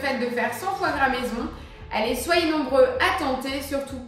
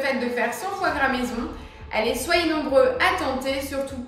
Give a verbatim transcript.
Le fait de faire son foie gras maison, allez, soyez nombreux à tenter, surtout